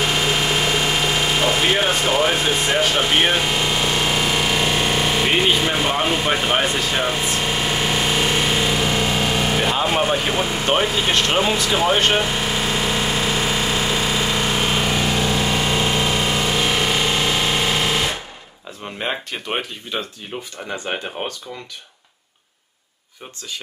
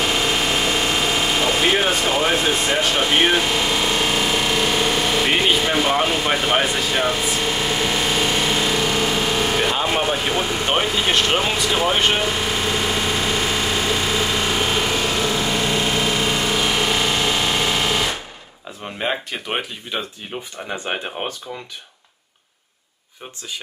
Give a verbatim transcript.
Auch hier das Gehäuse ist sehr stabil. Wenig Membranung bei dreißig Hertz. Wir haben aber hier unten deutliche Strömungsgeräusche. Also man merkt hier deutlich, wie die Luft an der Seite rauskommt. vierzig